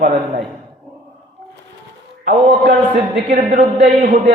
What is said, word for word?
পারেন নাই। আবু বকর সিদ্দিকের বিরুদ্ধে ইহুদি